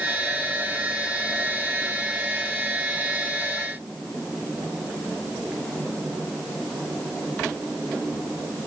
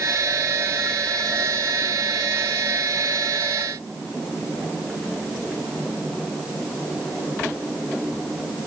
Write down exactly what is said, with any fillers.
(no speech)